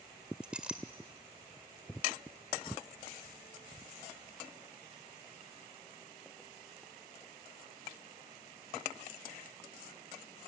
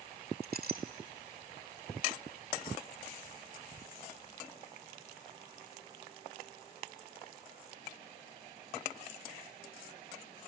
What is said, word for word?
(no speech)